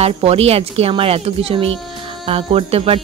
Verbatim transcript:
তারপরেই আজকে আমার এত কিছু আমি করতে পারছি।